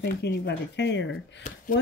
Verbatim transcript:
think anybody cared. Well,